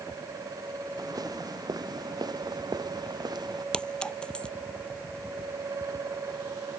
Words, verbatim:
(no speech)